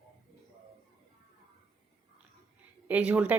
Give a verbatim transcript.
এই ঝোলটা